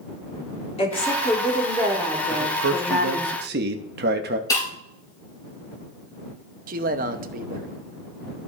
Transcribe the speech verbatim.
Except a little red eye. First you don't succeed. Try, try. She led on to be there.